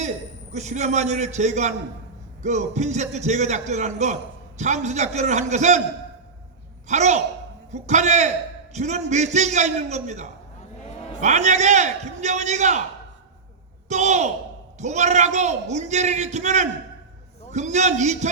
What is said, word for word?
그 수레마니를 제거한 그 핀세트 제거 작전을 한 것, 참수 작전을 한 것은 바로 북한에 주는 메시지가 있는 겁니다. 만약에 김정은이가 또 도발을 하고 문제를 일으키면은 금년 이천